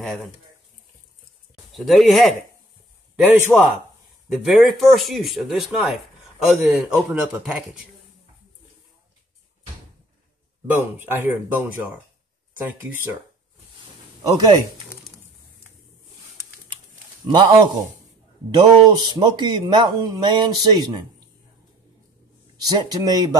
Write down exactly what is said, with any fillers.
heaven. So there you have it. Dennis Schwab, the very first use of this knife, other than open up a package. Bones, out here in Bone Jar. Thank you, sir. Okay. My uncle, Dole Smoky Mountain Man Seasoning, sent to me by